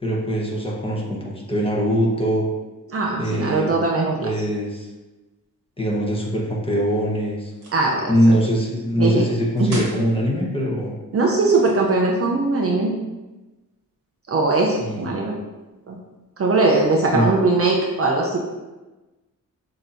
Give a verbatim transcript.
pero pues, o sea, conozco un poquito de Naruto, Ah, sí, Naruto eh, también es un clásico. pues, digamos, de Supercampeones. Ah, bueno, eso No sé si, no sé si es. se considere como un anime, pero No sé si Supercampeones fue un anime. O es un sí. anime. Creo que le, le sacaron un remake o algo así.